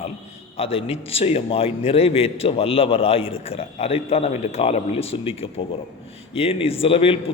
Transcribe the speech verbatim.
அதை நிச்சயமாய் நிறைவேற்ற வல்லவராய் இருக்கிறார். அதைத்தான் நாம் இந்த காலவெளியில் சிந்திக்க போகிறோம். ஏன் இஸ்ரவேல்